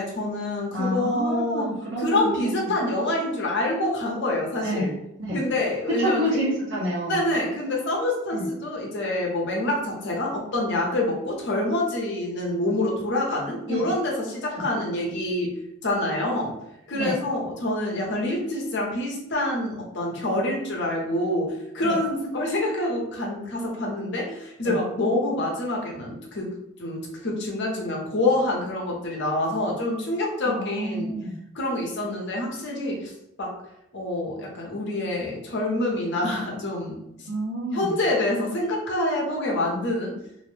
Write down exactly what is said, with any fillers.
저는 그거 아 그런 그런 비슷한 영화인 줄 알고 간 거예요 네. 사실. 네. 근데 그쵸. 왜냐면 그거 그 재밌었잖아요. 네네. 근데 네. 서브스탄스도 이제 뭐 맥락 자체가 어떤 약을 먹고 젊어지는 몸으로 돌아가는 네. 요런 데서 그쵸. 시작하는 얘기잖아요. 네. 그래서 저는 약간 리비치스랑 비슷한 어떤 결일 줄 알고 네. 그런 걸 생각하고 간 가서 봤는데 이제 네. 막 너무 마지막에는 그 좀 그 중간중간 고어한 그런 것들이 나와서 좀 충격적인 어. 그런 게 있었는데 확실히 막 어 약간 우리의 젊음이나 좀 시 아. 현재에 대해서 생각해 보게 만드는